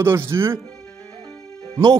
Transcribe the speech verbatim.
Подожди. No